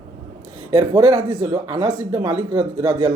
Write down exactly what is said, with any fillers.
এর পরের হাদিস হলো আনাস ইবনে মালিক রাদিয়াল্লাহু